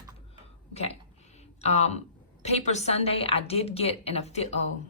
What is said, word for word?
Okay. Um, Paper Sunday, I did get an, oh,